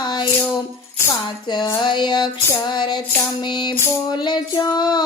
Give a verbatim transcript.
પાંચ અક્ષર તમે બોલજો